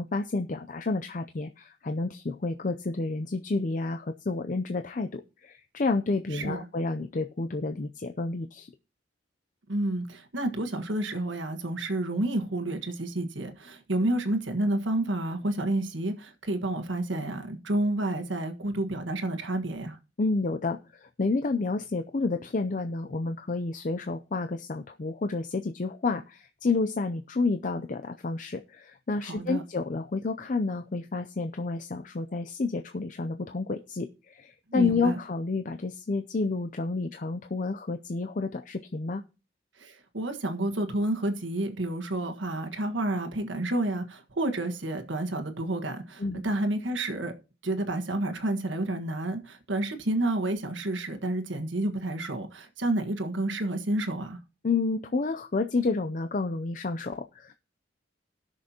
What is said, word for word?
发现表达上的差别，还能体会各自对人际距离啊和自我认知的态度。这样对比呢，是。会让你对孤独的理解更立体。嗯，那读小说的时候呀，总是容易忽略这些细节，有没有什么简单的方法啊或小练习，可以帮我发现呀，中外在孤独表达上的差别呀？嗯，有的。每遇到描写孤独的片段呢，我们可以随手画个小图，或者写几句话，记录下你注意到的表达方式。那时好的，间久了，回头看呢，会发现中外小说在细节处理上的不同轨迹。那你有明白。考虑把这些记录整理成图文合集或者短视频吗？我想过做图文合集，比如说画插画啊，配感受呀，或者写短小的读后感，呃嗯。但还没开始，觉得把想法串起来有点儿难。短视频呢，我也想试试，但是剪辑就不太熟，像哪一种更适合新手啊？嗯，图文合集这种呢更容易上手，